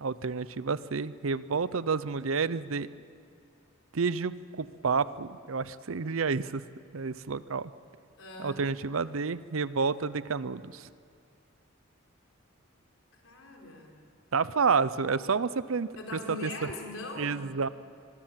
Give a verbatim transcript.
Alternativa C, Revolta das Mulheres de Tejucupapo. Eu acho que seria isso, esse local. Ah. Alternativa D, Revolta de Canudos. Cara. Tá fácil, é só você pre prestar atenção. Então? Exato.